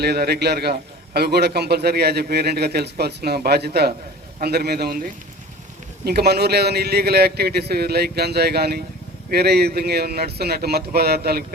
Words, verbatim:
లేదా రెగ్యులర్గా అవి కూడా కంపల్సరీ యాజ్ ఏ పేరెంట్గా తెలుసుకోవాల్సిన బాధ్యత అందరి మీద ఉంది. ఇంకా మన ఊర్లో ఏదైనా ఇల్లీగల్ యాక్టివిటీస్ లైక్ గంజాయి కానీ వేరే విధంగా నడుస్తున్నట్టు మత్తు పదార్థాలకు